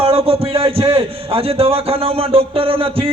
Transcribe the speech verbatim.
બાળકો પીડાય છે. આજે દવાખાનાઓમાં ડોક્ટરો નથી.